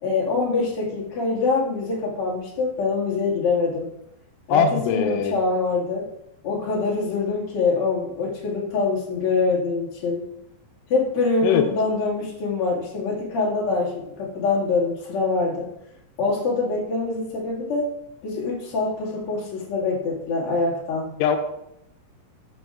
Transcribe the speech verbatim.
E, on beş dakikayla müze kapanmıştı. Ben o müzeye gidemedim. Ah Ertesi gün be. uçağım vardı. O kadar üzüldüm ki o, o çığlık tablosunu göremediğim için. Hep böyle bir Evet. kapıdan dönmüşlüğüm var. İşte Vatikan'da da aynı şekilde kapıdan döndüm. Sıra vardı. Oslo'da beklememizin sebebi de bizi üç saat pasaport sırasında beklettiler ayakta. Ya